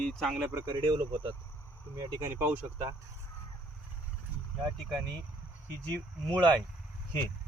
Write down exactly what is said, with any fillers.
चांगल्या प्रकारे डेव्हलप होतात. तुम्ही या ठिकाणी पाहू शकता. या ठिकाणी ही जी मूळ आहे हे